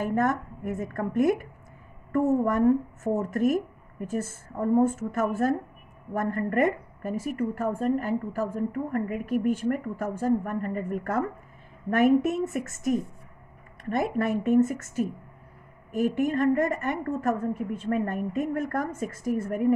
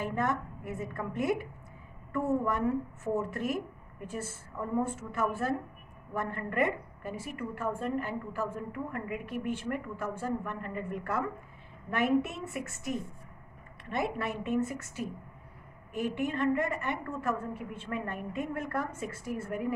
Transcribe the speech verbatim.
China, is it complete? two one four three, which is almost two thousand one hundred. Can you see two thousand and two thousand two hundred के बीच में two thousand one hundred will come. nineteen sixty, right? nineteen sixty. eighteen hundred and two thousand के बीच में nineteen will come. sixty is very